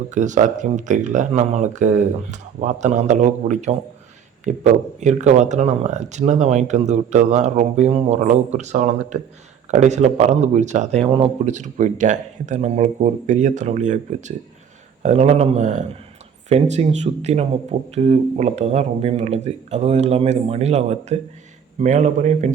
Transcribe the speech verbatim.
சாத்தியம் தெரியல. நம்மளுக்கு வாத்துனா அந்தளவுக்கு பிடிக்கும். இப்போ இருக்க வாத்தில் நம்ம சின்னதாக வாங்கிட்டு வந்து விட்டது தான் ரொம்பவும் ஓரளவு பெருசாக வளர்ந்துட்டு கடைசியில் பறந்து போயிடுச்சு. அதை எவனோ பிடிச்சிட்டு போயிட்டேன். இதை நம்மளுக்கு ஒரு பெரிய தலைவலியாகி போச்சு. அதனால் நம்ம ஃபென்சிங் சுற்றி நம்ம போட்டு வளர்த்தா தான் ரொம்பவும் நல்லது. அதுவும் இல்லாமல் இது மணிலா வாத்து மேலே வரையும் ஃபென்சிங்